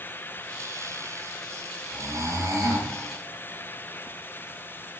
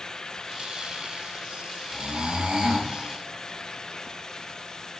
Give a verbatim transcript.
(no speech)